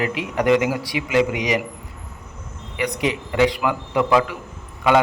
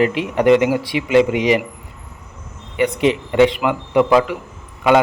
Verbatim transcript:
రెడ్డి, అదేవిధంగా chief librarian SK రేష్మతో పాటు